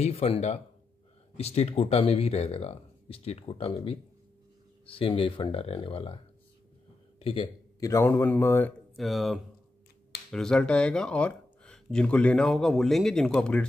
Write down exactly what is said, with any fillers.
यही फंडा state quota में भी रहेगा, स्टेट कोटा में भी सेम यही फंडा रहने वाला है। ठीक है कि राउंड वन में रिजल्ट आएगा और जिनको लेना होगा वो लेंगे, जिनको अपग्रेड